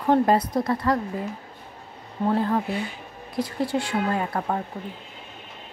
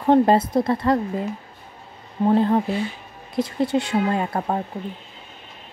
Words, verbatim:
সারাক্ষণ ব্যস্ততা থাকবে, মনে হবে কিছু কিছু সময় একা পার করি।